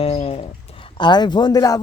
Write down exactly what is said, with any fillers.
আর আমি ফোন দিলে